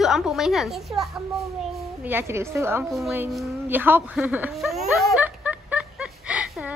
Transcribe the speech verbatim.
Sư ông phụ mình hả? Sư ông phụ mình. Bây giờ chỉ được sư ông phụ mình gì hộp.